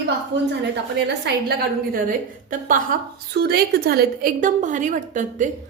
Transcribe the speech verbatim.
वाफवून झालेत, आपण याला साईडला काढून घेणार आहे. तर पहा, सुरेख झालेत, एकदम भारी वाटतात ते.